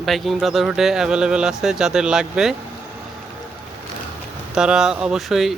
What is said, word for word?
biking ব্রাদারহুডে available আছে, যাদের লাগবে তারা অবশ্যই